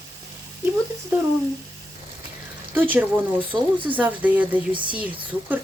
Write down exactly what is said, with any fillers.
і будуть здорові. До червоного соусу завжди я даю сіль, цукор